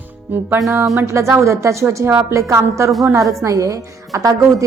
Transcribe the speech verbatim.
पण म्हटलं जाऊ द्या, त्याशिवाय हे आपले काम तर होणारच नाहीये. आता गवती